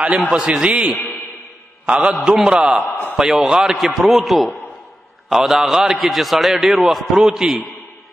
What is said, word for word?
عالم پسیزی هغه دومره په یو غار کې پروتو او دا غار کې چې سړی ډیر وخت پروتي